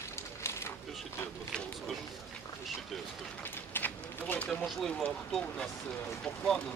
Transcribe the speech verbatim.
Пишіть, я два слова скажу. Пишіть, я скажу. Давайте, можливо, хто у нас по плану